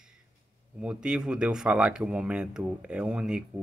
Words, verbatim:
O motivo de eu falar que o momento é único